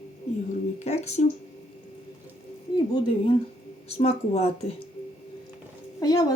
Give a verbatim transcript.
ігрові кексів. І буде він смакувати. А я вас